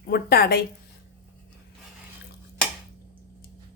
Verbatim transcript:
முட்டை அடை.